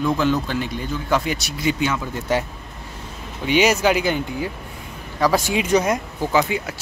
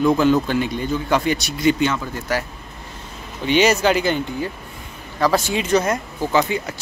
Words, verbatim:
Lock unlock करने के लिए, जो कि काफ़ी अच्छी ग्रिप यहाँ पर देता है। और ये इस गाड़ी का इंटीरियर, यहाँ पर सीट जो है वो काफ़ी